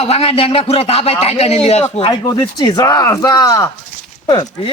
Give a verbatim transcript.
ভাঙা ন্যাংরা খুঁড়া তা পাই তাই টাইনে নিয়ে আসবো আই কো দিচ্ছি যা যা